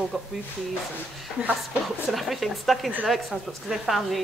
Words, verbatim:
all got rupees and passports and everything stuck into their exercise books because they found the